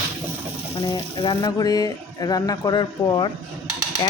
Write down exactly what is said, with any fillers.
মানে রান্নাঘরে রান্না করার পর